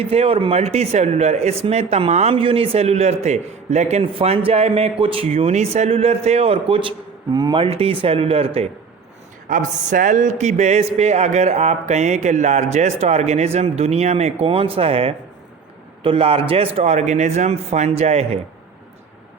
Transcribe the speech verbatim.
थे और multi cellular, इसमें तमाम यूनिसेलुलर थे, लेकिन फंजाई में कुछ यूनिसेलुलर थे और कुछ मल्टी सेलुलर थे। अब सेल की बेस पे अगर आप कहें कि लार्जेस्ट ऑर्गेनिज्म दुनिया में कौन सा है, तो लार्जेस्ट ऑर्गेनिज्म फंजाई है।